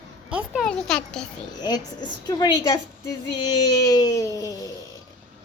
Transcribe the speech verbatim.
strawberry কাটতেছি strawberry কাটতেছি